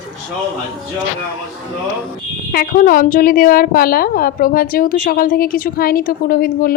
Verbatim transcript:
এখন অঞ্জলি দেওয়ার পালা। প্রভাত যেহেতু সকাল থেকে কিছু খায়নি, তো পুরোহিত বলল